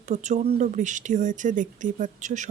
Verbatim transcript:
প্রচণ্ড বৃষ্টি হয়েছে, দেখতেই পাচ্ছ।